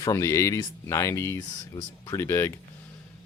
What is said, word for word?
from the eighties, nineties. It was pretty big.